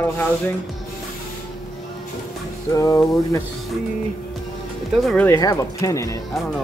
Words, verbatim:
housing. So we're gonna see. It doesn't really have a pin in it. I don't know.